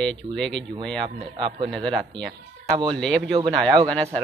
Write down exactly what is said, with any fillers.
चूल्हे की जुएं आप आपको नज़र आती हैं। वो लेप जो बनाया होगा ना सर